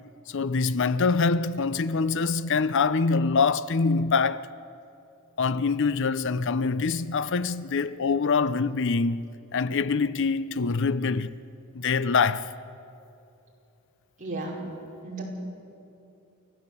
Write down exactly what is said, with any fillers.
So these mental health consequences can having a lasting impact on individuals and communities, affects their overall well-being and ability to rebuild their life.